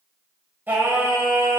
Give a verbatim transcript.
(no speech)